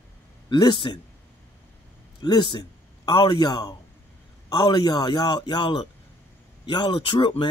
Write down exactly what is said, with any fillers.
Listen. Listen. All of y'all. All of y'all. Y'all, y'all are, y'all are trip, man.